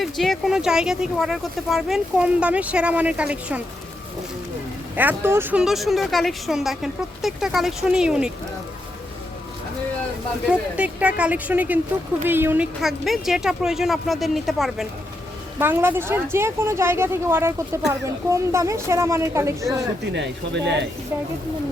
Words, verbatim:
যে কোনো জায়গা থেকে অর্ডার করতে পারবেন, কম দামে সেরা মানের কালেকশন। এত সুন্দর সুন্দর কালেকশন দেখেন, প্রত্যেকটা কালেকশনই ইউনিক, প্রত্যেকটা কালেকশনই কিন্তু খুবই ইউনিক থাকবে। যেটা প্রয়োজন আপনাদের নিতে পারবেন, বাংলাদেশের যে কোনো জায়গা থেকে অর্ডার করতে পারবেন, কম দামে সেরা মানের কালেকশন।